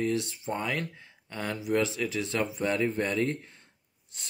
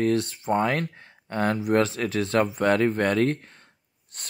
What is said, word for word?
is fine, and viewers, it is a very very